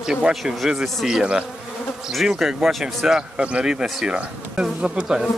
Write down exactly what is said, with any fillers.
Я бачу, вже засіяна. Бджілка, як бачимо, вся однорідна сіра. Запитаю.